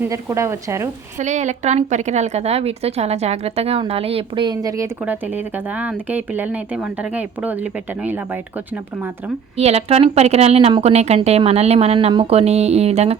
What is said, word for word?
అందరు కూడా వచ్చారు. అసలే ఎలక్ట్రానిక్ పరికరాలు కదా, వీటితో చాలా జాగ్రత్తగా ఉండాలి. ఎప్పుడు ఏం జరిగేది కూడా తెలియదు కదా, అందుకే ఈ పిల్లల్ని అయితే ఒంటరిగా ఎప్పుడు వదిలిపెట్టాను. ఇలా బయటకు వచ్చినప్పుడు మాత్రం ఈ ఎలక్ట్రానిక్ పరికరాలని నమ్ముకునే కంటే మనల్ని మనం నమ్ముకొని ఈ విధంగా